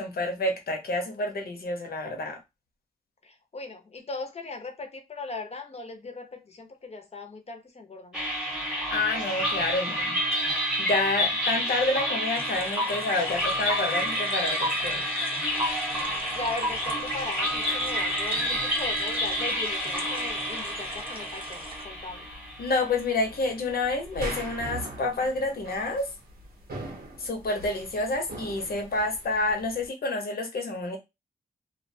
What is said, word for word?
Perfecta, queda súper delicioso, la verdad. Uy, no. Y todos querían repetir, pero la verdad no les di repetición porque ya estaba muy tarde y se engordan. Ah, no, claro, no. Ya tan tarde la comida cae muy pesado, ya tocaba guardar y preparar después. Ya desde está preparada así como algo muy sabroso, ya de viene, tengo que me invitar a que me faltó. Contame. No, pues mira que yo una vez me hice unas papas gratinadas súper deliciosas y hice pasta, no sé si conoces los que son